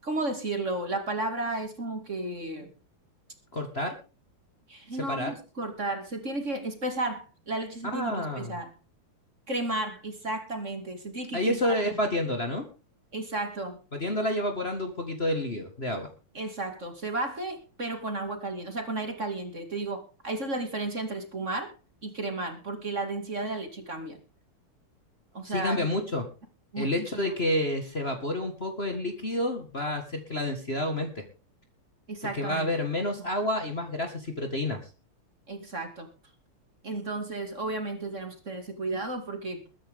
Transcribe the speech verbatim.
¿cómo decirlo? La palabra es como que, ¿Cortar? no, no es ¿Separar? cortar, se tiene que espesar, la leche se tiene que Ah, espesar. Cremar, exactamente, se tiene que ahí eso cremar. es batiéndola, ¿no? Exacto, Batiéndola y evaporando un poquito del líquido, de agua. exacto. Se bate, pero con agua caliente, o sea, con aire caliente. Te digo, esa es la diferencia entre espumar y cremar, porque la densidad de la leche cambia. O Sí sea, cambia mucho. El hecho de muchísimo. que se evapore un poco el líquido va a hacer que la densidad aumente, porque va a Exactamente. haber menos agua y más grasas y proteínas. Exacto. Entonces, obviamente tenemos que tener ese cuidado porque